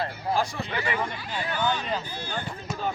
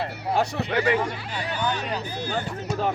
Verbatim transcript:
А що ж ви?